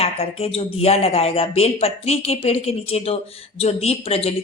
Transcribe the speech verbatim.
आकर के जो दिया लगाएगा, बेलपत्री के पेड़ के नीचे दो जो दीप प्रज्वलित